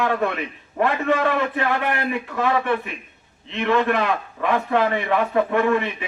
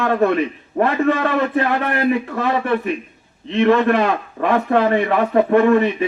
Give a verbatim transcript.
కారతోలి వాటి ద్వారా వచ్చే ఆదాయాన్ని కారతోసి ఈ రోజున రాష్ట్రాన్ని రాష్ట్ర పొరువుని